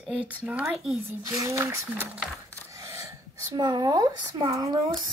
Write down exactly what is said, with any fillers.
It's not easy being small. Small, small little